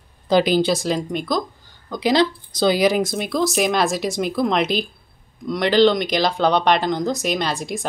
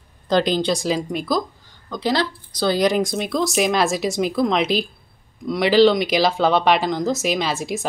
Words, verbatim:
Thirty inches length మీకు. ఓకేనా. So ear rings మీకు సేమ్ యాజ్ ఇట్ ఈస్ మీకు మల్టీ మిడిల్లో మీకు ఎలా ఫ్లవర్ ప్యాటర్న్ ఉందో సేమ్ యాజ్ ఇట్ ఈస్